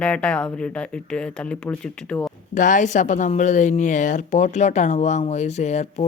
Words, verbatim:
ഏട്ടാ അവർ ഇട്ട് തല്ലിപ്പൊളിച്ചിട്ടിട്ട് പോകും ഗായ്സ്. അപ്പോൾ നമ്മൾ ഇനി എയർപോർട്ടിലോട്ടാണ് പോകാൻ പോയത്. എയർപോർട്ട്